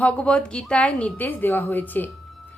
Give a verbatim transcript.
ভগবত গীতায় নির্দেশ দেওয়া হয়েছে।